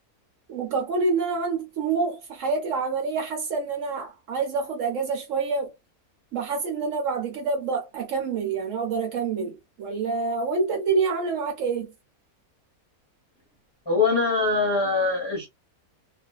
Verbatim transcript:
وكون ان انا عندي طموح في حياتي العملية، حاسة ان انا عايزة اخد اجازة شوية، بحس ان انا بعد كده ابدا اكمل، يعني اقدر اكمل. ولا وانت الدنيا عاملة معاك ايه؟ هو انا